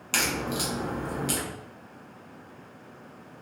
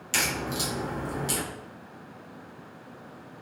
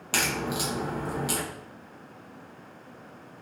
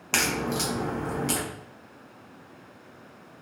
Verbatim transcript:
(no speech)